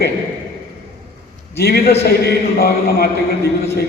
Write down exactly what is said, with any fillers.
ജീവിതശൈലിയിൽ ഉണ്ടാകുന്ന മാറ്റങ്ങൾ ജീവിതശൈലി